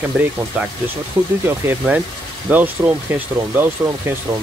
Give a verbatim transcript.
en breekcontact. Dus wat goed doet hij op een gegeven moment. Wel stroom, geen stroom, wel stroom, geen stroom.